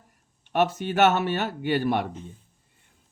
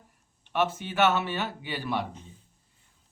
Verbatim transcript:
अब सीधा हम यहाँ गेज मार दिए।